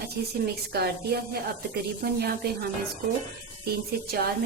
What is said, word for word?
अच्छे से मिक्स कर दिया है। अब तकरीबन यहाँ पे हम इसको तीन से चार